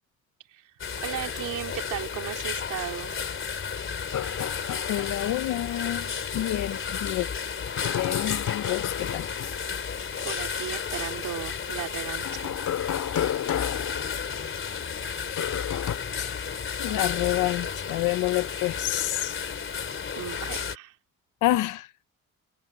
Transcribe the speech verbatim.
Hola Kim, ¿qué tal? ¿Cómo has estado? Hola, hola. Bien, bien. Bien. ¿Vos qué tal? Por aquí esperando la revancha. La revancha, démosle pues. Vaya. Ah,